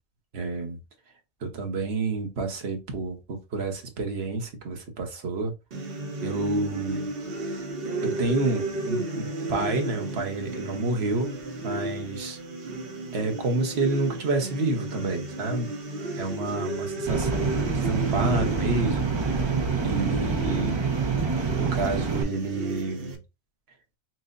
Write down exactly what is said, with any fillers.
É, eu também passei por, por, por essa experiência que você passou. Eu, eu tenho um, um pai, né? O pai ele, ele não morreu, mas é como se ele nunca tivesse vivo também, sabe? É uma, uma sensação de desamparo mesmo. E no caso, ele